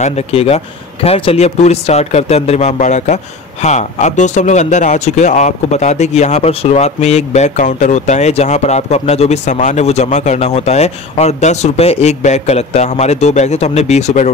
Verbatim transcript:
ध्यान रखिएगा। खैर चलिए अब टूर स्टार्ट करते हैं अंदर इमामबाड़ा का। हाँ अब दोस्तों हम लोग अंदर आ चुके हैं। आपको बता दें कि यहाँ पर शुरुआत में एक बैग काउंटर होता है जहाँ पर आपको अपना जो भी सामान है वो जमा करना होता है और दस रुपये एक बैग का लगता है। हमारे दो बैग थे तो हमने बीस रुपये